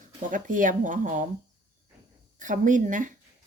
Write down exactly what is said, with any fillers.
หัวกระเทียมหัวหอมขมิ้นนะ